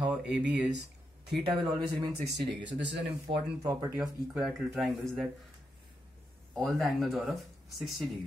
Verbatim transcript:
how A B is, theta will always remain sixty degrees. So this is an important property of equilateral triangles, that all the angles are of sixty degrees.